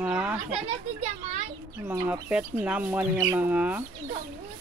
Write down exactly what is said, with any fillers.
Mga, mga pet naman nga mga